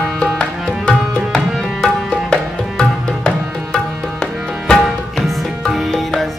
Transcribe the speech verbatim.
(no speech)